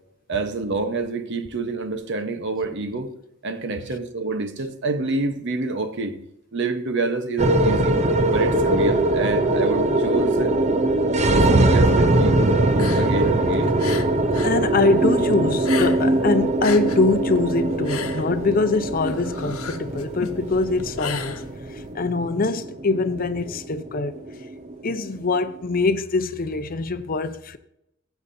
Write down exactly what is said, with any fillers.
As long as we keep choosing understanding over ego and connections over distance, I believe we will okay. Living together isn't easy, but it's real, and I would choose choose yes with you again and again. And I do choose, uh, and I do choose it too. Not because it's always comfortable, but because it's honest. And honest, even when it's difficult, is what makes this relationship worth